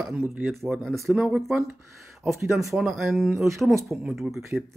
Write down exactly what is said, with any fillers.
anmodelliert worden. Eine Slinger-Rückwand, auf die dann vorne ein Strömungspumpenmodul geklebt